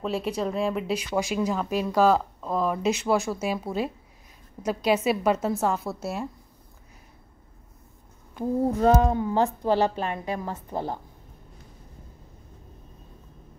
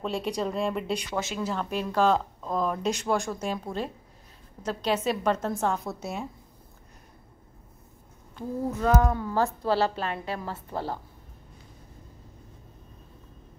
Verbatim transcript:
को लेके चल रहे हैं अभी डिश वॉशिंग, जहाँ पे इनका डिश वॉश होते हैं पूरे, मतलब कैसे बर्तन साफ़ होते हैं। पूरा मस्त वाला प्लांट है, मस्त वाला।